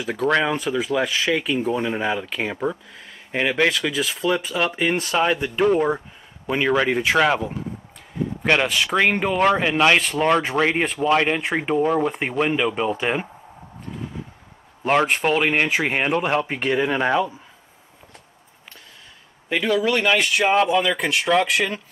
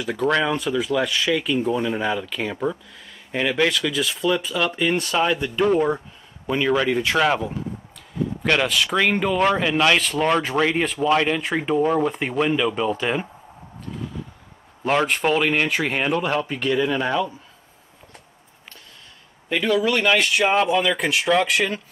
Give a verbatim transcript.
the ground, so there's less shaking going in and out of the camper. And it basically just flips up inside the door when you're ready to travel. We've got a screen door and nice large radius wide entry door with the window built in. Large folding entry handle to help you get in and out. They do a really nice job on their construction.